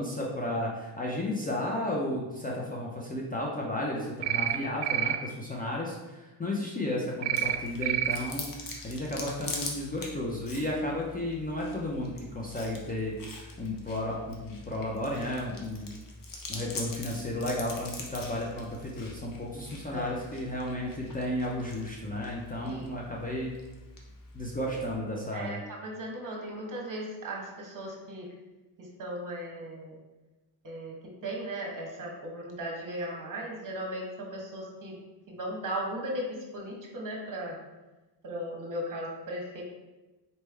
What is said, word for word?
para agilizar ou, de certa forma, facilitar o trabalho, se tornar viável, né, para os funcionários, não existia essa contrapartida, então a gente acaba ficando muito desgostoso. E acaba que não é todo mundo que consegue ter um prolabore, né, um, um retorno financeiro legal para se trabalhar para uma prefeitura. São poucos os funcionários que realmente têm algo justo, né? Então eu acabei desgostando dessa área. É, acaba desanimando. Tem muitas vezes as pessoas que estão... É... É, que tem, né, essa oportunidade de ganhar mais, geralmente são pessoas que, que vão dar algum benefício político, né, para, no meu caso, para o prefeito,